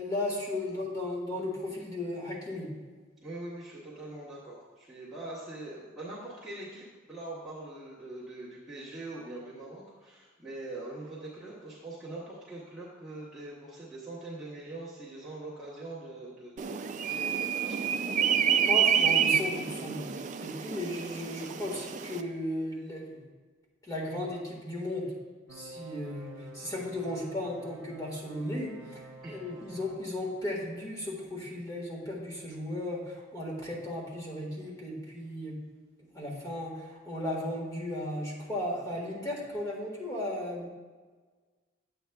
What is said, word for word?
Là, sur, dans, dans, dans le profil de Hakimi. Oui, oui, oui, je suis totalement d'accord. Je suis bah, c'est bah, n'importe quelle équipe. Là, on parle de, de, du P S G ou bien du Maroc. Mais au niveau des clubs, je pense que n'importe quel club peut débourser des centaines de millions s'ils ont l'occasion de. de... Moi, je, je crois aussi que la, la grande équipe du monde, si, euh, si ça ne vous dérange pas en tant que Barcelonais, Ils ont, ils ont perdu ce profil-là, ils ont perdu ce joueur en le prêtant à plusieurs équipes et puis à la fin on l'a vendu à, je crois, à l'Inter qu'on l'a vendu à...